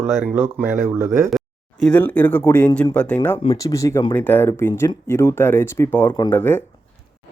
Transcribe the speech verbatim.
தொள்ளாயிரம் கிலோவுக்கு மேலே உள்ளது. இதில் இருக்கக்கூடிய இன்ஜின் பார்த்திங்கன்னா மிட்சுபிஷி கம்பெனி தயாரிப்பு இன்ஜின், இருபத்தாறு ஹெச்பி பவர் கொண்டது.